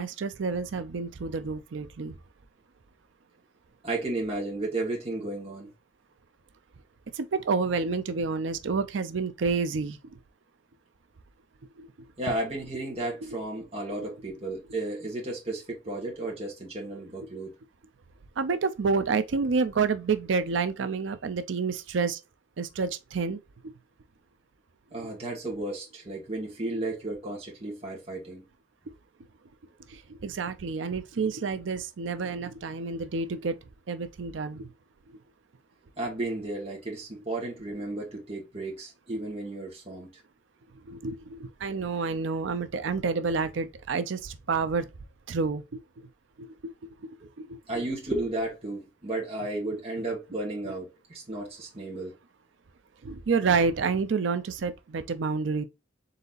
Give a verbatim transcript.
My stress levels have been through the roof lately. I can imagine with everything going on. It's a bit overwhelming to be honest. Work has been crazy. Yeah, I've been hearing that from a lot of people. Uh, Is it a specific project or just a general workload? A bit of both. I think we have got a big deadline coming up and the team is stressed is stretched thin. Uh, that's the worst, like when you feel like you're constantly firefighting. Exactly, and it feels like there's never enough time in the day to get everything done. I've been there, like it's important to remember to take breaks even when you're swamped. I know, I know. I'm a te- I'm terrible at it. I just power through. I used to do that too, but I would end up burning out. It's not sustainable. You're right. I need to learn to set better boundaries.